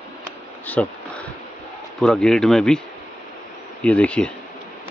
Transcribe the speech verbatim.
सब पूरा गेट में भी ये देखिए